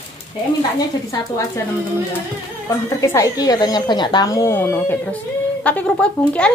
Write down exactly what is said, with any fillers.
Dia mintanya jadi satu aja teman-teman ya. Kon terkes saiki katanya banyak tamu no kayak terus. Tapi kerupuk bungkian